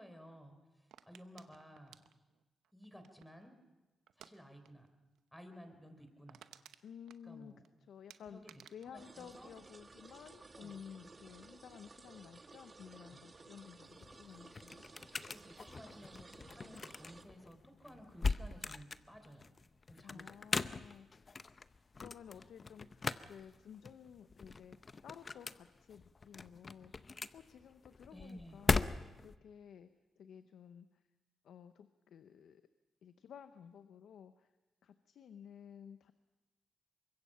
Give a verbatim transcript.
거예요. 아, 이 엄마가 이 같지만 사실 아이구나. 아이만 면도 있구나. 음, 그러니까 뭐 그쵸. 약간 외향적이어 보이지만 음, 이렇게 성장하는 시간이 많죠. 비밀하고 그런 분들이 있어요. 검색에서 토크하는 그 시간에 저는 빠져요. 아, 그러면 어떻게 좀 그 분종 이제 따로 또 같이 느낌으로 어 지금 또 들어보니까 네네. 이렇게 되게 좀 어 독 그 이제 기발한 방법으로 같이 있는 다